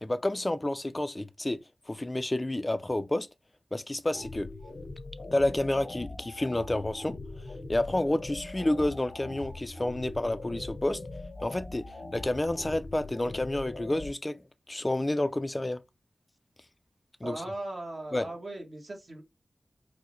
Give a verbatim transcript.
Et bah comme c'est en plan séquence et que tu sais, faut filmer chez lui et après au poste, bah ce qui se passe c'est que t'as la caméra qui, qui filme l'intervention, et après en gros tu suis le gosse dans le camion qui se fait emmener par la police au poste, et en fait t'es- la caméra ne s'arrête pas, t'es dans le camion avec le gosse jusqu'à que tu sois emmené dans le commissariat. Donc c'est... Ah, Ouais. ah ouais, mais ça, c'est